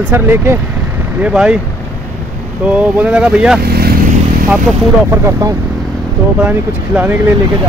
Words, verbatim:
sir लेके ये भाई तो बोलने लगा भैया आपको फूड ऑफ़र करता हूँ, तो पता नहीं कुछ खिलाने के लिए लेके जा